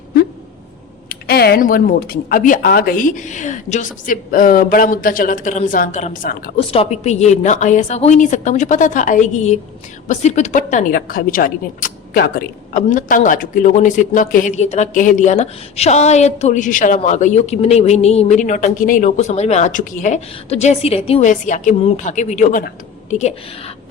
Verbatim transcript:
And one more thing, अभी आ गई जो सबसे बड़ा मुद्दा चल रहा था रमजान का रमजान का उस टॉपिक पे ये ना आए ऐसा हो ही नहीं सकता, मुझे पता था आएगी ये, बस सिर पे दुपट्टा नहीं रखा है बेचारी ने, क्या करे। अब ना तंग आ चुकी, लोगों ने इसे इतना कह दिया इतना कह दिया ना, शायद थोड़ी सी शर्म आ गई हो कि नहीं भाई नहीं मेरी नौटंकी नहीं लोगों को समझ में आ चुकी है, तो जैसी रहती हूँ वैसी आके मुंह उठा के वीडियो बना दो, ठीक है।